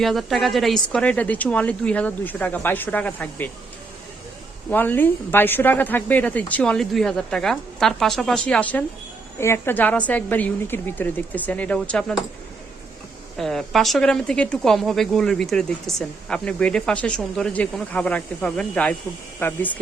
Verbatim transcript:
দুই হাজার টাকা যেটা স্কোয়ার এটা দিচ্ছি অনলি দুই হাজার দুইশো টাকা, বাইশশো টাকা থাকবে, অনলি বাইশশো টাকা থাকবে, এটা দিচ্ছি অনলি দুই হাজার টাকা। তার পাশাপাশি আসেন এই একটা জার আছে একবার ইউনিকের ভিতরে দেখতেছেন, এটা হচ্ছে আপনার পাঁচশো গ্রামের থেকে একটু কম হবে, গোলের ভিতরে দেখতেছেন। আপনি বেডে পাশে সুন্দর যে কোনো খাবার রাখতে পারবেন, ড্রাই ফ্রুট বা বিস্কিট